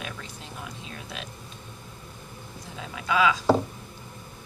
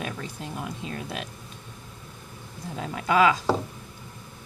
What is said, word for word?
everything on here that that I might ah